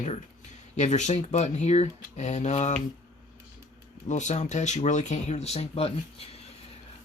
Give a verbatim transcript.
You have your sync button here, and um, little sound test, you really can't hear the sync button.